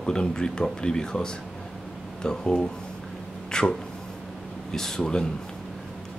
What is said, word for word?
Couldn't breathe properly because the whole throat is swollen.